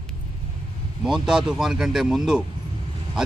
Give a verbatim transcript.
మోంతా తుఫాన్ కంటే ముందు